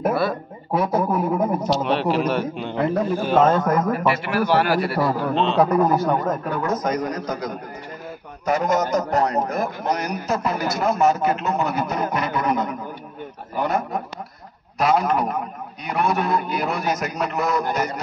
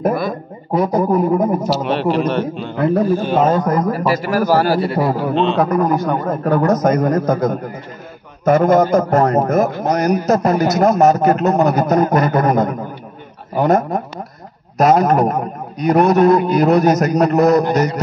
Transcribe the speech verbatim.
కోత కూలి కూడా మీకు చాలా తక్కువ పడుతుంది. అండ్ మీకు కాయ సైజు ఫస్ట్ మూడు కట్టలు తీసినా కూడా ఎక్కడ కూడా సైజ్ అనేది తగ్గదు. తర్వాత పాయింట్, మనం ఎంత పండించినా మార్కెట్ లో మన విత్తనం కొనుక్కోవడం ఉన్నది, అవునా? దాంట్లో ఈ రోజు ఈ రోజు ఈ సెగ్మెంట్ లో